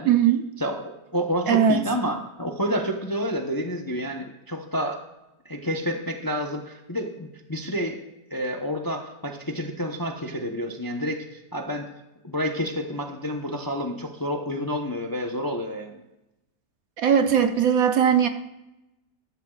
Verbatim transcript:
Mesela o, o çok iyiydi Evet. ama o koylar çok güzel oluyor da dediğiniz gibi yani çok da e, keşfetmek lazım. Bir de bir süre e, orada vakit geçirdikten sonra keşfedebiliyorsun. Yani direkt ha ben burayı keşfettim hadi gidelim burada kalalım. Çok zor uygun olmuyor ve zor oluyor yani. Evet evet, bir de zaten hani